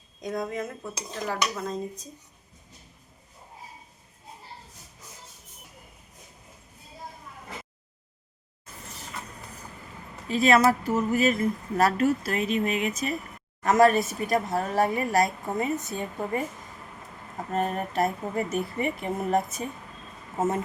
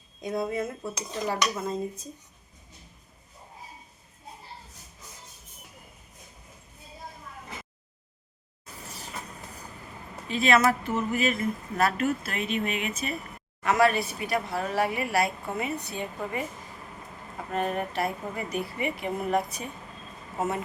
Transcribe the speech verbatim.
এভাবে আমি প্রত্যেকটা লাড্ডু বানিয়ে নিচ্ছি। এই যে আমার তরমুজের লাড্ডু তৈরি হয়ে গেছে। আমার রেসিপিটা ভালো লাগলে লাইক কমেন্ট শেয়ার করবে, আপনারা ট্রাই করবে, দেখবে কেমন লাগছে কমেন্ট